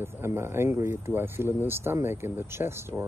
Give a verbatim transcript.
If am I angry, do I feel in the stomach, in the chest, or